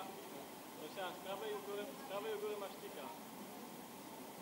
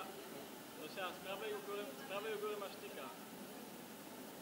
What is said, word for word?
Så snabba jordgubben, snabba jordgubben med sticka.